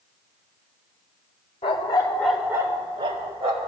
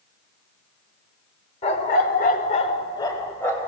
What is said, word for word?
(no speech)